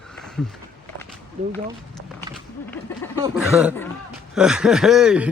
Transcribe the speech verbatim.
There you go. Hey.